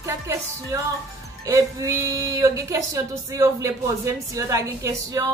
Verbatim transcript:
Quelques questions. Et puis, il y a des questions tout si vous voulez poser, si vous avez des questions.